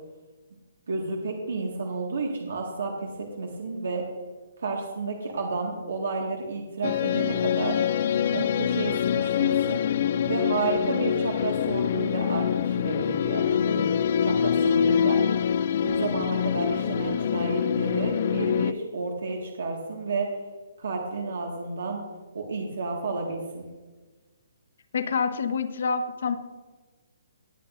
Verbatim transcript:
gözü pek bir insan olduğu için asla pes etmesin ve karşısındaki adam olayları itiraf edene kadar köşeye sıkıştırsın ve harika bir çapraz sorunuyla arkadaşı yapıyor. Çapraz sorunuyla bu zamana kadar işlenen cinayetleri bir bir ortaya çıkarsın ve katilin ağzından o itirafı alabilsin. Ve katil bu itirafı tam